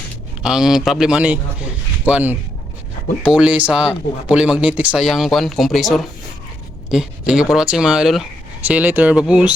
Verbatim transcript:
Ang problema ni kuan pulley sa pulley magnetic sa yang kuan compressor. Okay, thank you for watching mga idol. See you later, babus.